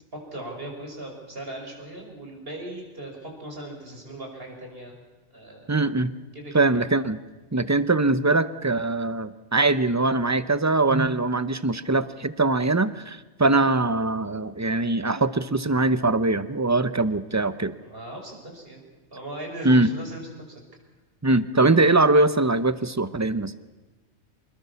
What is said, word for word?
تحط عربية كويسة بسعر أقل شوية، والباقي ت- تحطه مثلا تستثمره بقى في حاجة تانية. آه، امم كده فاهم. كده. لكن لكن انت بالنسبه لك آه، عادي، اللي هو انا معايا كذا، وانا اللي هو ما عنديش مشكله في حته معينه، فانا آه، يعني احط الفلوس اللي معايا دي في عربيه واركب وبتاع وكده. ما أبسط نفسي يعني، ما هي دي مش امم نفسي، ابسط نفسك. امم طب انت ايه العربيه مثلا اللي عجباك في السوق حاليا مثلا؟